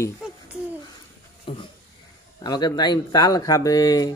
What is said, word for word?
আমাকে তাই তাল খাবে।